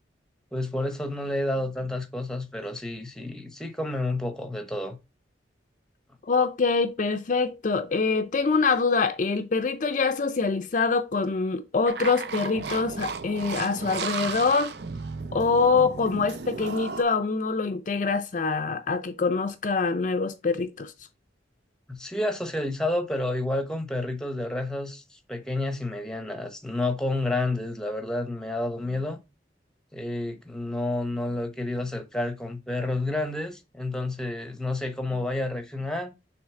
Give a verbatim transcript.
Pues por eso no le he dado tantas cosas, pero sí, sí, sí comen un poco de todo. Ok, perfecto. Eh, tengo una duda. ¿El perrito ya ha socializado con otros perritos eh, a su alrededor o como es pequeñito aún no lo integras a, a que conozca nuevos perritos? Sí ha socializado, pero igual con perritos de razas pequeñas y medianas, no con grandes, la verdad me ha dado miedo. Eh, no, no lo he querido acercar con perros grandes, entonces no sé cómo vaya a reaccionar.